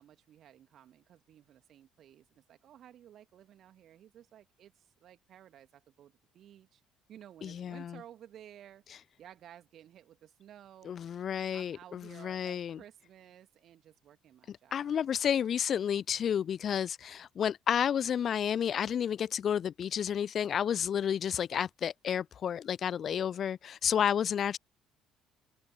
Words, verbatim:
much we had in common because being from the same place. And it's like, oh, how do you like living out here? He's just like, it's like paradise. I could go to the beach, you know, when it's Yeah. winter over there. Y'all guys getting hit with the snow. I'm Right, out here at right. Christmas and just working my And I job. remember saying recently too, because when I was in Miami, I didn't even get to go to the beaches or anything. I was literally just, like, at the airport, like, at a layover, so I wasn't act